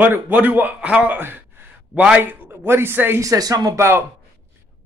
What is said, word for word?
What, what do, how, why, what did he say? He said something about